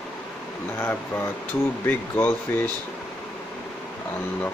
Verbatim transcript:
I have uh, two big goldfish and